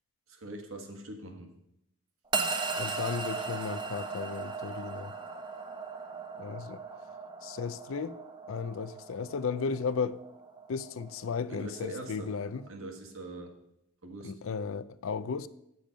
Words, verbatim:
Das kann echt was am Stück machen. Und dann wirklich nochmal ein Kater und Urine. Also, Sestri, einunddreißigster erster Dann würde ich aber bis zum zweiten in Sestri bleiben. einunddreißigster August. Äh, August.